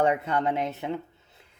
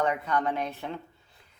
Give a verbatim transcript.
color combination.